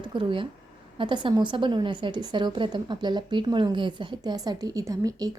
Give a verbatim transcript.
करूया. आता समोसा बनवण्यासाठी सर्वप्रथम आपल्याला पीठ मळून घ्यायचं आहे. त्यासाठी इथं मी एक